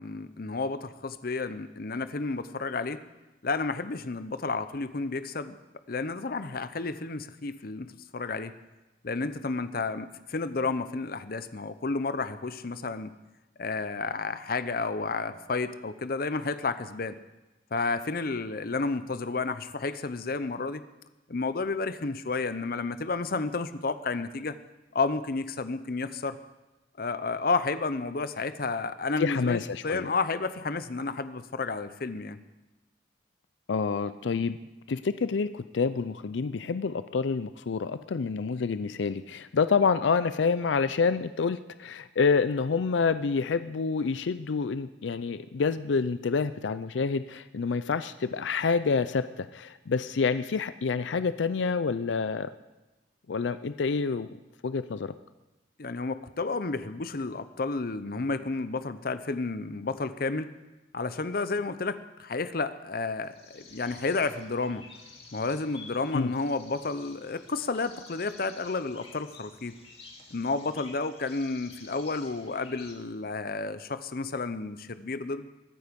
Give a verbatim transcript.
إمم، إن هو بطل خاص بيّا، إن إن أنا فيلم باتفرّج عليه، لأ أنا ما احبش إن البطل على طول يكون بيكسب، لإن ده طبعًا هيخلّي الفيلم سخيف اللي أنت بتتفرّج عليه، لإن أنت طَب ما أنت ف فين الدراما، فين الأحداث؟ ما هو كل مرّة هيخش مثلًا آآ حاجة أو fight أو كده دايمًا هيطلع كسبان، ففين ال اللي أنا منتظره بقى، أنا هاشوفه هيكسب إزاي المرّة دي؟ الموضوع بيبقى رخم شوية، إنّما لمّا تبقى مثلًا أنت مش متوقع النتيجة، آه ممكن يكسب، ممكن يخسر، آآ آه هيبقى الموضوع ساعتها أنا في بالنسبة لي حماسة شخصيًا شوية. آه هيبقى في حماس إن أنا حابب أتفرّج على الفيلم يعني. آه، طيب تفتكر ليه الكُتّاب والمُخرجين بيحبّوا الأبطال المكسورة أكتر من النموذج المثالي؟ ده طبعًا آه، أنا فاهم علشان أنت قُلت آآ إن هم بيحبّوا يشدّوا إن يعني جذب الانتباه بتاع المشاهد، إنه ما ينفعش تبقى حاجة ثابتة، بس يعني في ح يعني حاجة تانية والّا والّا أنت إيه في وجهة نظرك؟ يعني هُم الكُتّاب آه ما بيحبّوش الأبطال إن هُم يكونوا البطل بتاع الفيلم بطل كامل، علشان ده زي ما قُلت لك هيخلق آآ يعني هيضعف الدراما، ما هو لازم الدراما إن إمم. هو البطل القصة اللي هي التقليدية بتاعة أغلب الأبطال الخارقين، إن هو البطل ده وكان في الأول وقابل آه، شخص مثلًا شرير ضد